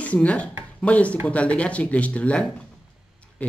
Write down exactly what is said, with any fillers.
İsimler Majestic Otel'de gerçekleştirilen e,